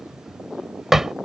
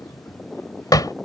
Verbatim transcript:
(no speech)